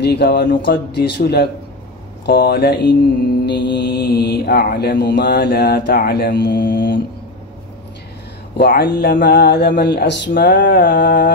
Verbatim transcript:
ونقدس لك قال إني أعلم ما لا تعلمون وعلم آدم الأسماء